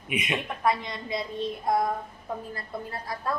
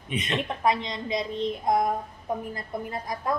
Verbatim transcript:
Yeah. Ini pertanyaan dari uh, peminat-peminat atau